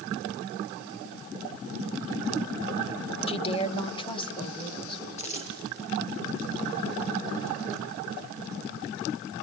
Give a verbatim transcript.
You dare not trust them, Beatles.